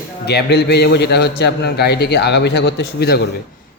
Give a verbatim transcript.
Gap rail পেয়ে যাবো, যেটা হচ্ছে আপনার গাড়িটিকে আগা পিছা করতে সুবিধা করবে।